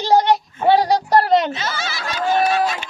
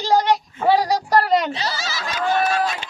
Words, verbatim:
লাগলে আমার করবেন।